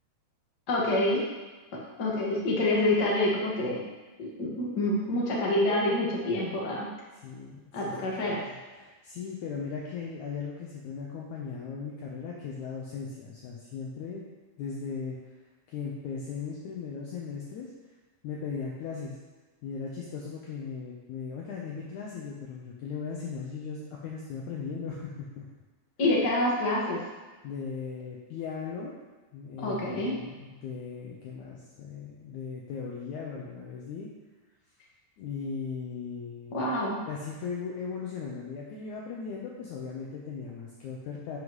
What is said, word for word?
Ok, ok. Y querés dedicarle como que m- mucha calidad y mucho tiempo a, Sí, a sí, tu sí, sí. carrera. Sí, pero mira que hay algo que siempre me ha acompañado en mi carrera, que es la docencia. O sea, siempre desde que empecé mis primeros semestres, me pedían clases. Y era chistoso porque me, me oiga, deme clase. Y yo, pero yo qué le voy a enseñar si yo apenas estoy aprendiendo. ¿Y de qué dabas clases? De piano, Ok. eh, de, ¿qué más? Eh, de teoría, alguna vez di. Y, Wow. y así fue evo- evolucionando. A medida que yo iba aprendiendo, pues obviamente tenía más que ofertar.